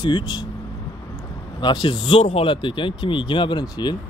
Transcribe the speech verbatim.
uch. Вообще zo'r holatda ekan, ikki ming yigirma birinchi yil.